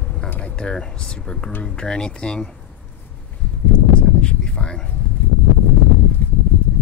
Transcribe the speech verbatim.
Not like they're super grooved or anything, so they should be fine.